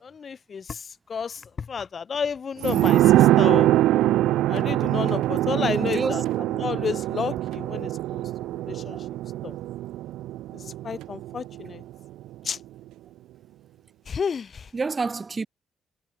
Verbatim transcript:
Don't know if it's cause in fact I don't even know my sister. Oh. I really do not know, but all I know is that Just I'm not always lucky when it comes to relationship stuff. It's quite unfortunate. just have to keep